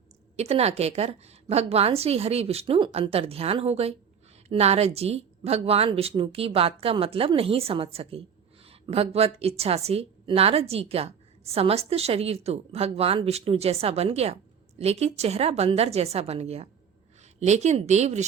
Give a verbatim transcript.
इतना कहकर भगवान श्री हरि विष्णु अंतर्ध्यान हो गए। नारद जी भगवान विष्णु की बात का मतलब नहीं समझ सके। भगवत इच्छा से नारद जी का समस्त शरीर तो भगवान विष्णु जैसा बन गया, लेकिन चेहरा बंदर जैसा बन गया। लेकिन देव